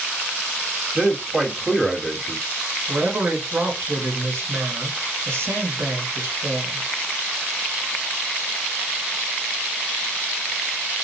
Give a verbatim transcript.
Then it's quite clear, I venture. Wherever a drop would in this manner, a sandbank is formed.